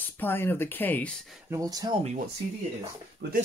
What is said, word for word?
spine of the case, and it will tell me what C D it is. With this